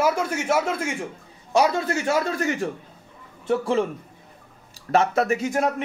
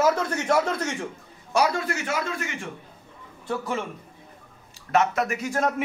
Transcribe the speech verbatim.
और जोर से खींचो और जोर से खींचो और जोर से खींचो और जोर से खींचो। चोख खुलुन। डाक्तार देখিয়েছেন আপনি?